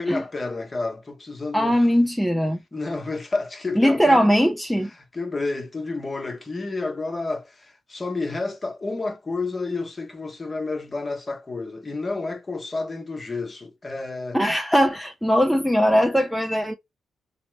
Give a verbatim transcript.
minha perna, cara. Tô precisando... Ah, mentira. Não, verdade. Literalmente? Quebrei. Tô de molho aqui. Agora só me resta uma coisa e eu sei que você vai me ajudar nessa coisa. E não é coçar dentro do gesso. É... Nossa senhora, essa coisa aí.